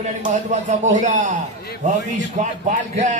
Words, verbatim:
महत्वाचा मोहरा अविष्कार पालकर